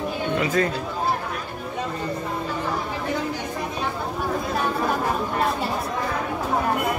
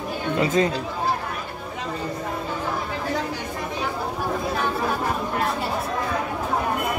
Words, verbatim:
Nancy?